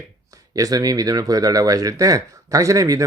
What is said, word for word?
예수님이 믿음을 보여달라고 하실 때 당신의 믿음